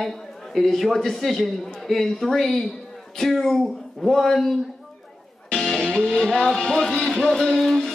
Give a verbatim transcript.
It is your decision in three, two, one. And we have Boogie Brothers.